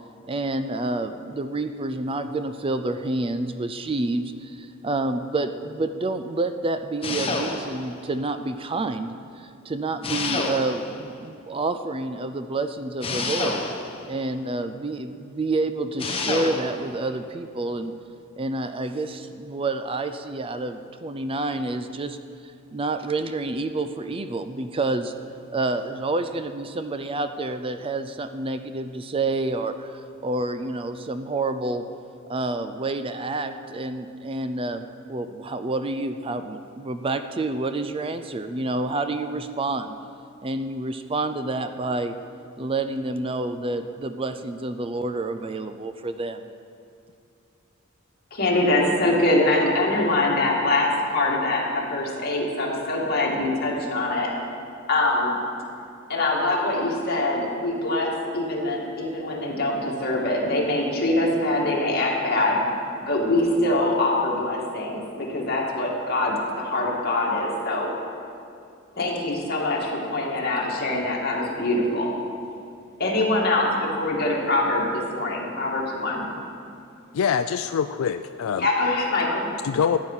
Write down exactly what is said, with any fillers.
and uh, the reapers are not going to fill their hands with sheaves. Um, but but don't let that be a reason to not be kind, to not be uh, offering of the blessings of the Lord, and uh, be be able to share that with other people. And and I, I guess what I see out of twenty-nine is just not rendering evil for evil, because uh, there's always going to be somebody out there that has something negative to say, or or you know, some horrible Uh, way to act, and and uh, well, how, what do you? How, we're back to what is your answer? You know, how do you respond? And you respond to that by letting them know that the blessings of the Lord are available for them. Candy, that's so good, and I underlined that last part of that, of verse eight. So I'm so glad you touched on it. Um, and I love what you said. We bless even the, even when they don't deserve it. They may treat us bad, they may act bad, but we still offer blessings, because that's what God, the heart of God is. So thank you so much for pointing that out and sharing that. That was beautiful. Anyone else before we go to Proverbs this morning? Proverbs one. Yeah, just real quick. Um, yeah, go ahead, Michael. To go